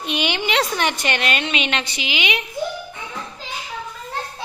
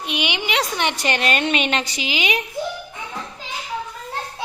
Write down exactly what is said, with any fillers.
ఏం చేస్తున్నారు చరణ్, మీనాక్షి?